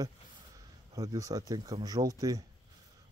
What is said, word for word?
Radius оттенком желтый,